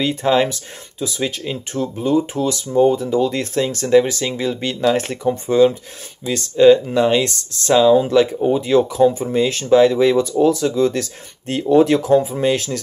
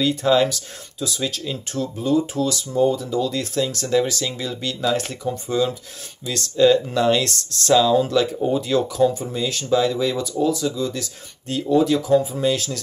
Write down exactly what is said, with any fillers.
three times to switch into Bluetooth mode, and all these things, and everything will be nicely confirmed with a nice sound like audio confirmation. By the way, what's also good is the audio confirmation is